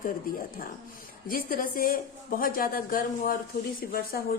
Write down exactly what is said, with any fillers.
कर दिया था। जिस तरह से बहुत ज्यादा गर्म हुआ और थोड़ी सी वर्षा हो